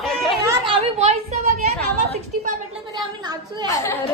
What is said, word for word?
यार आम्ही बॉईजचं बघ यार आम्हाला सिक्स्टी फाय भेटलं तरी आम्ही नाचू यार.